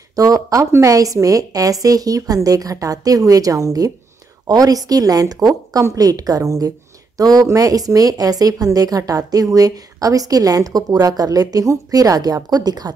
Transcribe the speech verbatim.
तो अब मैं इसमें ऐसे ही फंदे घटाते हुए जाऊंगी और इसकी लेंथ को कंप्लीट करूंगी। तो मैं इसमें ऐसे ही फंदे घटाते हुए अब इसकी लेंथ को पूरा कर लेती हूँ, फिर आगे आपको दिखाती